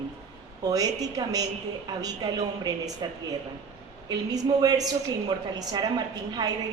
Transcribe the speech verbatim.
Poéticamente habita el hombre en esta tierra. El mismo verso que inmortalizara Martin Heidegger